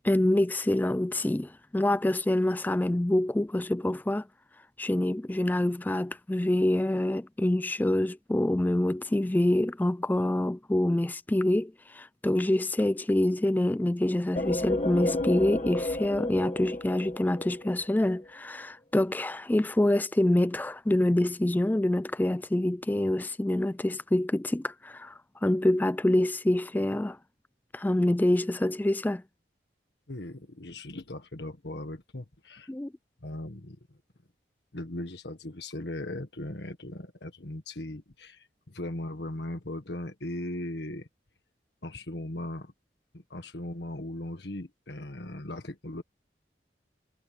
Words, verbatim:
un excellent outil. Moi, personnellement, ça m'aide beaucoup parce que parfois, je n'ai, je n'arrive pas à trouver euh, une chose pour me motiver, encore pour m'inspirer. Donc, j'essaie d'utiliser l'in- l'intelligence artificielle pour m'inspirer et faire et, attoucher- et ajouter ma touche personnelle. Donc, il faut rester maître de nos décisions, de notre créativité et aussi de notre esprit critique. On ne peut pas tout laisser faire euh, l'intelligence artificielle. Oui, je suis tout à fait d'accord avec toi. Euh, L'intelligence artificielle est un, est un- est un outil vraiment, vraiment important et en ce moment, en ce moment où l'on vit, euh, la technologie